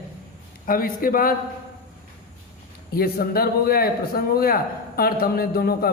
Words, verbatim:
अब इसके बाद ये संदर्भ हो गया, ये प्रसंग हो गया, अर्थ हमने दोनों का